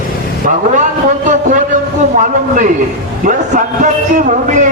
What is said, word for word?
भगवान बोलतो कोण हमको मालूम नहीं, यह संकट की भूमि है।